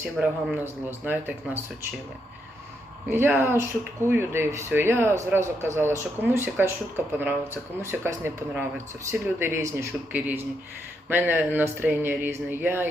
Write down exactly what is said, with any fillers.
Всім врагам на зло, знаєте, як нас учили. Я шуткую, да і все. Я зразу казала, що комусь якась шутка подобається, комусь якась не подобається. Всі люди різні, шутки різні. У мене настроєння різне. Я